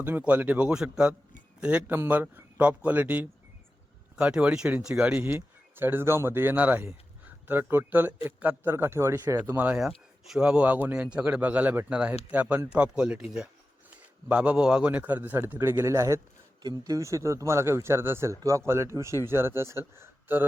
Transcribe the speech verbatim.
तुम्ही क्वालिटी बघू शकतात, एक नंबर टॉप क्वालिटी काठेवाडी शेळींची गाडी ही चाळीसगावमध्ये येणार आहे। तर टोटल एकाहत्तर काठेवाडी शेळ्या तुम्हाला ह्या शिवाभाऊ आगोने यांच्याकडे बघायला भेटणार आहेत, त्या पण टॉप क्वालिटीच्या। बाबाभाऊ आगोने खरेदीसाठी तिकडे गेलेले आहेत। किमतीविषयी तर तुम्हाला काही विचारायचं असेल किंवा क्वालिटीविषयी विचारायचं असेल तर